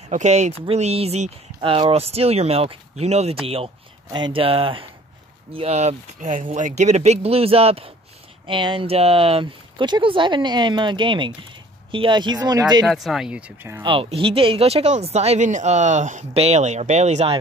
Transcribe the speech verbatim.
Okay, it's really easy, uh, or I'll steal your milk. You know the deal. And, uh, uh, uh give it a big blues up, and, uh, go check out Zyvan M uh, Gaming. He, uh, he's uh, the one who that, did... That's not a YouTube channel. Oh, he did. Go check out Zyvan, uh, Bailey, or Bailey Zyvan.